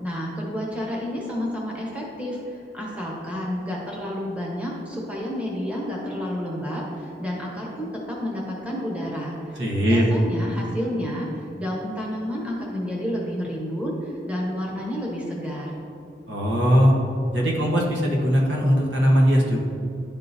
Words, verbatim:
Nah, kedua cara ini sama-sama efektif, asalkan nggak terlalu banyak supaya media nggak terlalu lembab dan akar pun tetap mendapatkan udara. Sip. Biasanya hasilnya daun tanaman akan menjadi lebih rimbun dan warnanya lebih segar. Oh, jadi kompos bisa digunakan untuk tanaman hias juga?